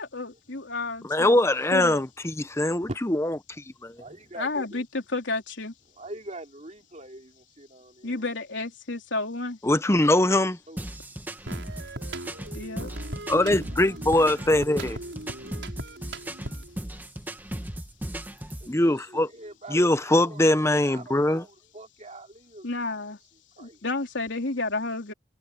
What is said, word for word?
You are. Man, what damn Key, son? What you want, Key, man? I beat the fuck out you. Why you got the replays and shit on there? You better ask his soul one. What, you know him? Yeah. Oh, that's Brick Boy fat ass. You fuck, you fuck that man, bro. Nah, don't say that. He got a hug.